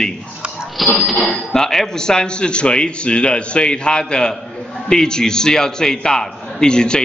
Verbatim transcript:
那 F 三 是垂直的，所以它的力矩是要最大的，力矩最。